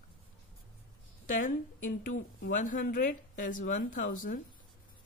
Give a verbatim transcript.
ten into one hundred is one thousand.